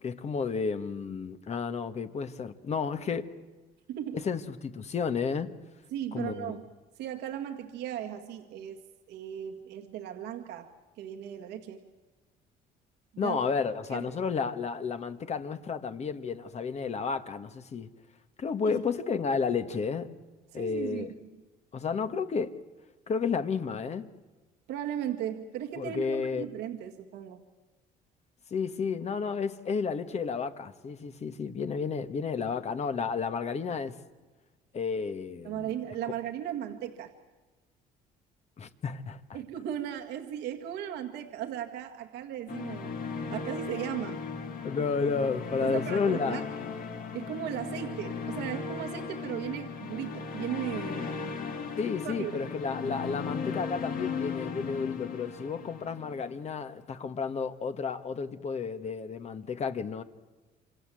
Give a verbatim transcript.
que es como de... mm, ah, no, ok, puede ser. No, es que es en sustitución, ¿eh? Sí, pero Como... no. Sí, acá la mantequilla es así, es, eh, es de la blanca que viene de la leche. La No, a ver, o sea, queso. nosotros la, la, la manteca nuestra también viene, o sea, viene de la vaca, no sé si... Creo puede, puede ser que venga de la leche, ¿eh? Sí, sí, sí. Eh, o sea, no, creo que, creo que es la misma, ¿eh? Probablemente, pero es que tienen nombres Porque... diferentes, supongo. Sí, sí, no, no, es, es de la leche de la vaca, sí, sí, sí, sí, viene, viene, viene de la vaca. No, la, la margarina es... eh, La margarina, es la co- margarina es manteca. Es como una, es, sí, es como una manteca. O sea, acá, acá le decimos, acá sí se llama. No, no, O para sea, para nosotros la... cocinar. Es como el aceite. O sea, es como aceite, pero viene durito. Viene Sí, sí, sólido. pero es que la, la, la manteca acá también viene, viene durito, pero si vos compras margarina, estás comprando otra, otro tipo de, de, de manteca que no